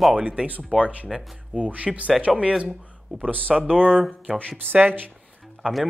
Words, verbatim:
Bom, ele tem suporte, né? O chipset é o mesmo, o processador, que é o chipset, a memória